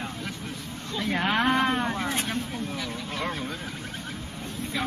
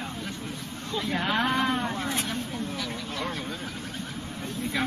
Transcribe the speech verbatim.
Dạ,